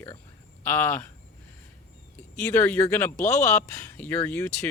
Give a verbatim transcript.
here. Uh, either you're going to blow up your YouTube